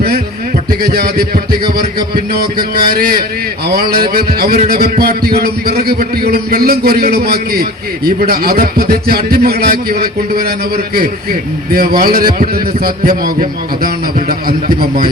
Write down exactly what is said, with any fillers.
പട്ടികജാതി പട്ടികവർഗ പിന്നോക്കക്കാരെ അവരുടെ വെപ്പാട്ടികളും വിറകുപട്ടികളും വെള്ളം കോരികളുമാക്കി ഇവിടെ അതപ്പതിച്ച് അടിമകളാക്കി ഇവിടെ കൊണ്ടുവരാൻ അവർക്ക് വളരെ പെട്ടെന്ന് സാധ്യമാകും. അതാണ് അവരുടെ അന്തിമമായ